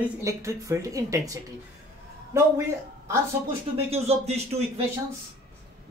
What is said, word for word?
is electric field intensity. Now we are supposed to make use of these two equations.